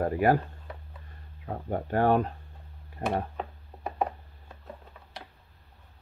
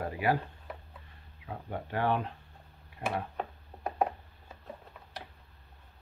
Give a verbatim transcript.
that again. Drop that down, kind of